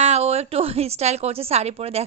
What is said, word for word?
ও একটু স্টাইল করছে শাড়ি পরে দেখ